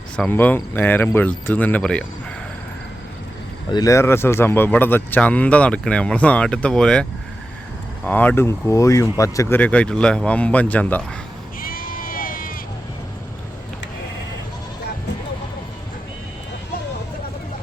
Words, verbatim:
സംഭവം നേരം വെളുത്ത് തന്നെ പറയാം. അതിലേറെ രസമുള്ള സംഭവം ഇവിടെ ചന്ത നടക്കണേ. നമ്മളെ നാട്ടിലത്തെ പോലെ ആടും കോഴിയും പച്ചക്കറിയൊക്കെ ആയിട്ടുള്ള വമ്പൻ ചന്ത.